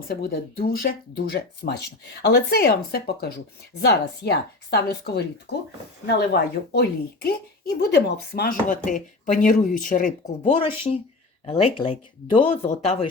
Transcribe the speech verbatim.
Це буде дуже-дуже смачно. Але це я вам все покажу. Зараз я ставлю сковорідку, наливаю олійки і будемо обсмажувати, паніруючи рибку в борошні, ледь-ледь до золотавої